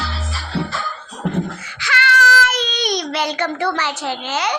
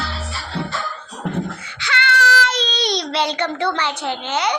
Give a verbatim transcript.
Hi, welcome to my channel.